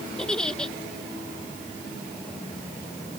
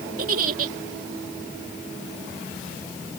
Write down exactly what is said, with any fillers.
(no speech)